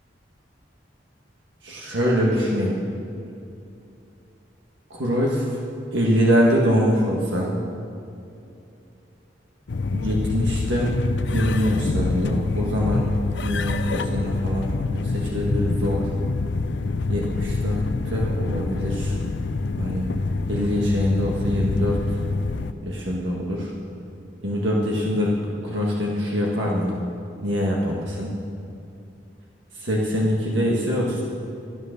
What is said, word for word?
Şöyle düşüneyim. Cruyff ellilerde doğmuş olsa yetmişte yirmi yaşlarında, o zaman Dünya Kupası'nda falan seçilebilir, zor. yetmiş dörtte olabilir. Hani elli yaşında olsa yirmi dört yaşında olur. yirmi dört yaşında Cruyff dönüşü yapar mı? Niye yapamasın? seksen ikide ise